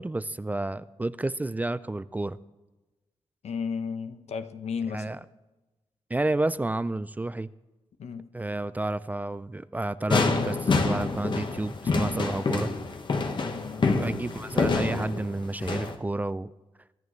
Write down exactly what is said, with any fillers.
بس بقى بودكاست ليه علاقة بالكورة. مم. طيب مين مثلا؟ يعني يعني بسمع عمرو نصوحي. مم. آه، وتعرف آه، بيبقى طالع بودكاست على قناة يوتيوب اسمها صباح كورة. بجيب مثلا أي حد من مشاهير الكورة